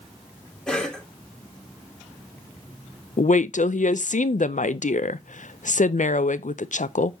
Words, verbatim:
"Wait till he has seen them, my dear," said Merriwig with a chuckle.